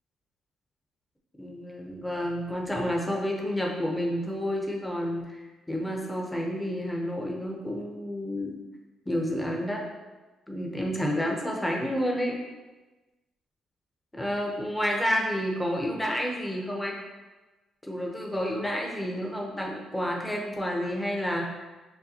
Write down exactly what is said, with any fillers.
Ừm, vâng, quan trọng là so với thu nhập của mình thôi, chứ còn nếu mà so sánh thì Hà Nội nó cũng nhiều dự án đất, thì em chẳng dám so sánh luôn ấy. Ờ, ngoài ra thì có ưu đãi gì không anh? Chủ đầu tư có ưu đãi gì nữa không? Tặng quà thêm quà gì hay là